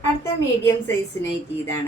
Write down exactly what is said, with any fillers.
അടുത്ത medium size nightie ഇതാണ്.